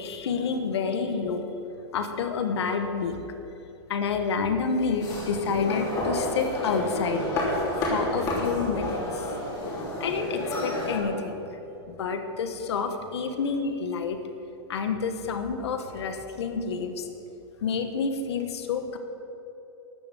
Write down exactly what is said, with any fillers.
feeling very low after a bad week, and I randomly decided to sit outside for a few minutes. I didn't expect anything, but the soft evening light and the sound of rustling leaves made me feel so